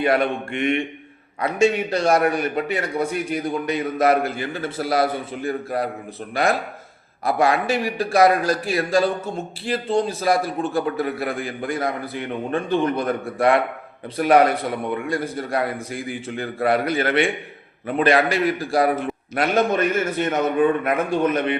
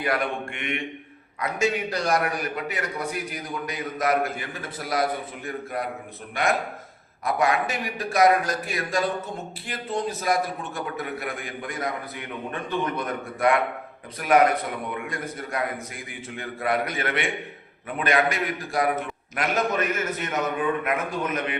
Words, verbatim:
அளவுக்கு அண்டை வீட்டுக்காரர்களை பற்றி எனக்கு வசிய செய்து கொண்டே இருந்தார்கள் என்று நபி ஸல்லல்லாஹு அலைஹி வஸல்லம் சொல்லியிருக்கிறார்கள் என்று சொன்னால், அப்போ அண்டை வீட்டுக்காரர்களுக்கு எந்த அளவுக்கு முக்கியத்துவம் இஸ்லாத்தில் கொடுக்கப்பட்டிருக்கிறது என்பதை நாம் என்ன செய்யணும், உணர்ந்து கொள்வதற்குத்தான் நபி ஸல்லல்லாஹு அலைஹி வஸல்லம் அவர்கள் என்ன செஞ்சிருக்காங்க, இந்த செய்தியை சொல்லியிருக்கிறார்கள். எனவே நம்முடைய அண்டை வீட்டுக்காரர்கள் நல்ல முறையில் என்ன செய்யணும், அவர்களோடு நடந்து கொள்ள வேண்டும்.